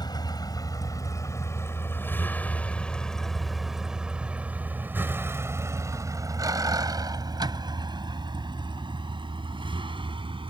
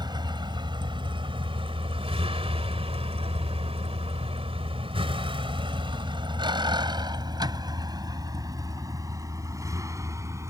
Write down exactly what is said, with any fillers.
(no speech)